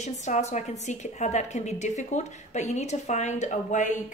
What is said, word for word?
style, so I can see how that can be difficult, but you need to find a way